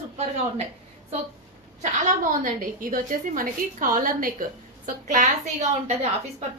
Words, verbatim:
Super గా ఉన్నాయి. So చాలా బాగుందండి. ఇది వచ్చేసి మనకి కాలర్ నెక్, సో క్లాసీగా ఉంటది, ఆఫీస్ పర్పస్